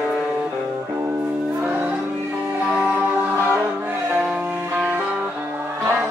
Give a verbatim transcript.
(no speech)